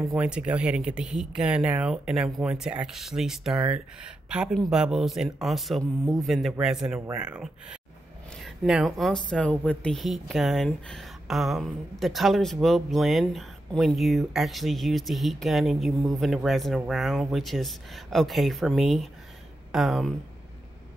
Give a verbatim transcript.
I'm going to go ahead and get the heat gun out, and I'm going to actually start popping bubbles and also moving the resin around. Now also with the heat gun, um, the colors will blend when you actually use the heat gun and you moving the resin around, which is okay for me. Um,